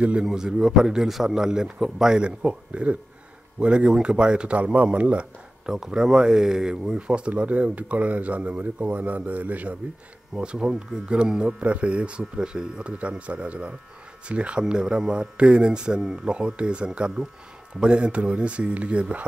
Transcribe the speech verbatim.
jël leen mesure bi ba pare dellu saat naan leen ko bàyyi leen ko déedéet boo léegi wuñ ko bàyyee totalement man la donc vraiment et muy force de l'ordre du colonel gendarmerie commandant de légion bi moom su fam gërëm na préfet yi sous préfet yi autorité administrative générale si li xam ne vraiment téye nañ seen loxo téye seen kàddu bañ a intervenir si liggéey bi